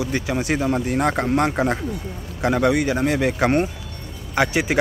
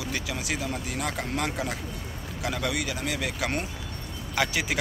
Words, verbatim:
Guddicha Masjida Madiinaa ka ammaan kana kana Nabawii jedhamee beekamu achitti